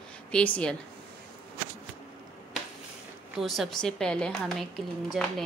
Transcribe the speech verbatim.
Facial. तो सबसे पहले हमें क्लींजर लें